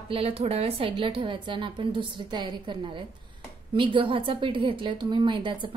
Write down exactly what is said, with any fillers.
आपल्याला थोडा वेळ साईडला ठेवायचा आणि आपण दुसरी तयारी करणार आहे। मी गव्हाचं पीठ घेतलंय, तुम्ही मैद्याचं